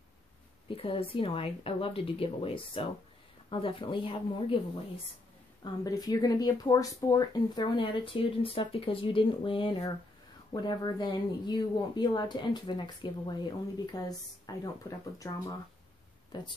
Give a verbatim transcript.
because, you know, I, I love to do giveaways, so I'll definitely have more giveaways. Um, but if you're going to be a poor sport and throw an attitude and stuff because you didn't win or whatever, then you won't be allowed to enter the next giveaway, only because I don't put up with drama. That's